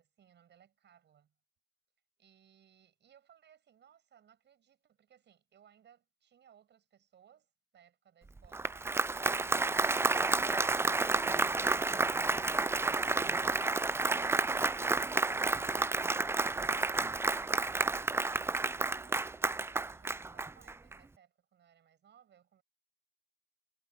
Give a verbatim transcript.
Sim, o nome dela é Carla. E, e eu falei assim, nossa, não acredito, porque assim, eu ainda tinha outras pessoas da época da escola. Nessa época, quando eu era mais nova, eu